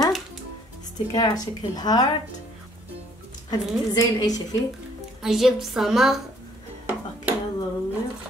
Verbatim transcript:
ستيكر على شكل هارت. هذا زين اي شكل؟ اجيب صمغ. اوكي يلا والله